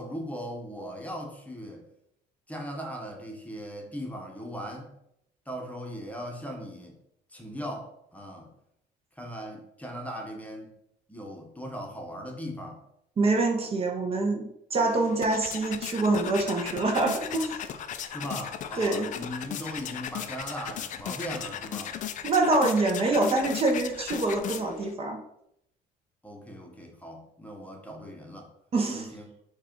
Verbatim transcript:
如果我要去加拿大的这些地方游玩，到时候也要向你请教啊，看看加拿大这边有多少好玩的地方。没问题，我们加东加西去过很多城市了，是吧？对，你们都已经把加拿大玩遍了，是吧？那倒也没有，但是确实去过了不少地方。OK OK， 好，那我找对人了。行，